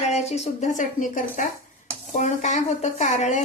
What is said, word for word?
कारळ्याची सुद्धा चटणी करतात, पण काय होतं कारळ्या